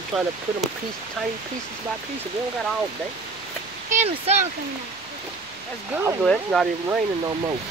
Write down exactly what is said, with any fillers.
Trying to put them piece, tiny pieces by pieces. We don't got all day. And the sun coming out. That's good. Oh, it's not even raining no more.